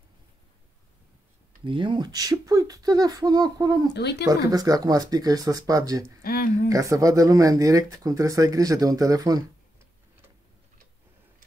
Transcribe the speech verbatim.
E mă, ce pui tu telefonul acolo, mă? Uite, parcă mă. Vezi că acum spică și să sparge. Mm-hmm. Ca să vadă lumea în direct cum trebuie să ai grijă de un telefon.